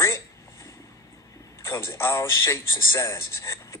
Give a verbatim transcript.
Rent comes in all shapes and sizes.